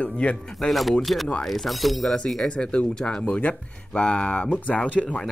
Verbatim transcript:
Tự nhiên, đây là bốn chiếc điện thoại Samsung Galaxy S hai mươi tư Ultra mới nhất và mức giá của chiếc điện thoại này